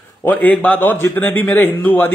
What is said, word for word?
और एक बात और, जितने भी मेरे हिंदूवादी